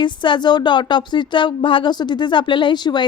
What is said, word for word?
चा जो डॉ टॉपसीचा भाग असतो तिथेच आपल्याला हे शिवायचं